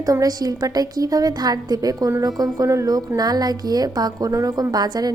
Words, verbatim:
তোমরা শিল্পাটায় কিভাবে ধার দেবে কোনো রকম কোনো লোক না লাগিয়ে বা কোনো রকম বাজারে